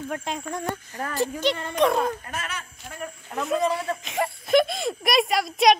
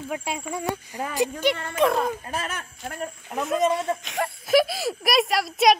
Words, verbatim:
ഇവിടെ കൂടെ ഒന്ന് ചേട്ടാ